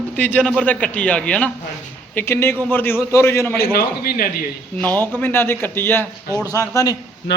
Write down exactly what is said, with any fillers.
ਤੀਜੇ ਨੰਬਰ ਤੇ ਕੱਟੀ ਆ ਗਈ ਹੈ ਨਾ। ਹਾਂਜੀ। ਇਹ ਕਿੰਨੀ ਕੁ ਉਮਰ ਦੀ ਹੋ ਤੋਰੋ ਜੀ? ਨੌ ਮਹੀਨਿਆਂ ਦੀ ਹੈ ਜੀ। ਨੌ ਕੁ ਮਹੀਨਿਆਂ ਦੀ ਕੱਟੀ ਹੈ। ਹੋਰ ਸੰਗਤਾਂ ਨਹੀਂ